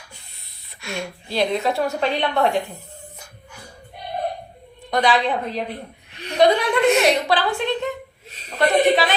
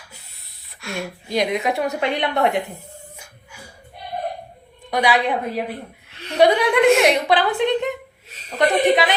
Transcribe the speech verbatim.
ये देखो कचौड़ से पहले लंबा हो जाते और आ गया भैया भैया ऊपर आओ से के कतो ठिकाना